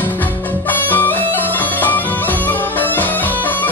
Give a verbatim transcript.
(no speech)